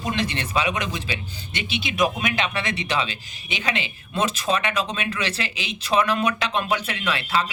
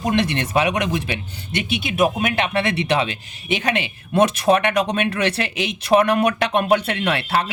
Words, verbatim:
পূর্ণ জিনিস ভালো করে বুঝবেন যে কি কি ডকুমেন্ট আপনাদের দিতে হবে। এখানে মোট ছটা ডকুমেন্ট রয়েছে, এই ছ নম্বরটা কম্পালসারি নয়, থাকলে